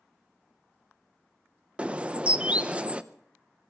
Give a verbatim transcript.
(no speech)